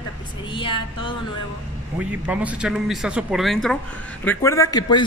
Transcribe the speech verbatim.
tapicería, todo nuevo. Oye, vamos a echarle un vistazo por dentro. Recuerda que puedes